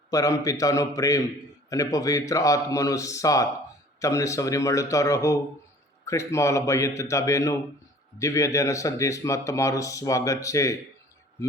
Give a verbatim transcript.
પરમપિતાનો પ્રેમ અને પવિત્ર આત્માનો સાથ તમને સૌને મળતા રહો. ખ્રિસ્તમાં ભાઈઓ તથા બહેનો, દિવ્ય ધ્યાન સંદેશમાં તમારું સ્વાગત છે.